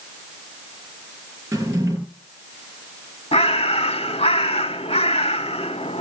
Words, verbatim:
(no speech)